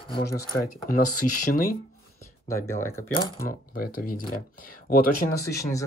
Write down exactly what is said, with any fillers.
можно сказать, насыщенный. Да, белое копье, ну, вы это видели. Вот, очень насыщенный